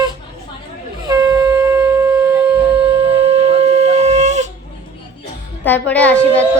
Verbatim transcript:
তারপরে আশীর্বাদ